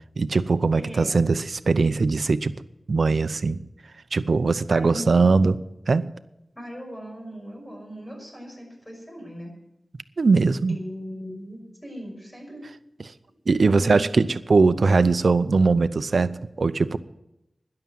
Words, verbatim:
E, tipo, como é que tá sendo essa experiência de ser, tipo, mãe, assim? Tipo, você tá Ai, gostando? É? ah, eu amo, eu amo. Meu sonho sempre foi ser mãe, né? É mesmo. E sim, sempre E, e você acha que, tipo, tu realizou no momento certo? Ou, tipo...